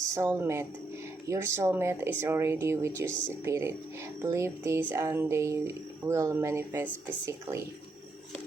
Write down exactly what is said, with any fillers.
soulmate. Your soulmate is already with your spirit. Believe this and they will manifest physically.